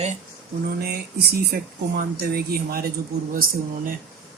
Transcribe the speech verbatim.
उन्होंने इसी फैक्ट को मानते हुए कि हमारे जो पूर्वज थे उन्होंने